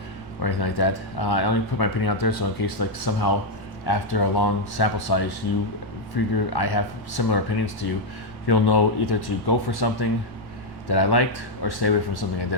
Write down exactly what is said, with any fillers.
or anything like that. Uh, I only put my opinion out there so in case like somehow after a long sample size you figure I have similar opinions to you, you'll know either to go for something that I liked or stay away from something I didn't.